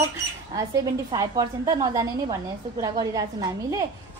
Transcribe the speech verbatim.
Seventy five percent त नजाने नै भन्ने जस्तो कुरा गरिरहेछौँ हामीले।